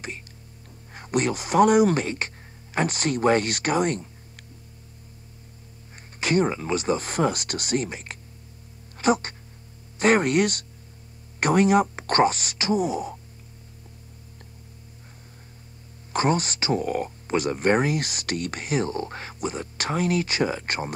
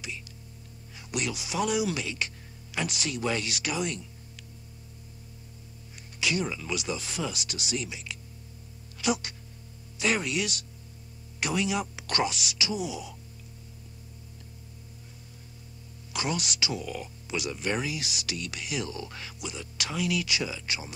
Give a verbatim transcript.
We'll follow Mick and see where he's going. Kieran was the first to see Mick. Look, there he is, going up Cross Tor. Cross Tor was a very steep hill with a tiny church on the